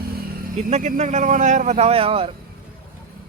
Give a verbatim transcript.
कितना कितना डलवाना है यार, बताओ यार।